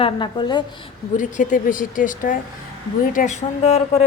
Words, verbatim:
রান্না করলে বুড়ি খেতে বেশি টেস্ট হয়। বুড়িটা সুন্দর করে